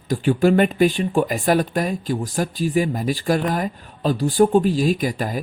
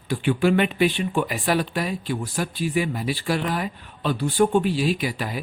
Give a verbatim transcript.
तो क्यूपरमैट पेशेंट को ऐसा लगता है कि वो सब चीज़ें मैनेज कर रहा है और दूसरों को भी यही कहता है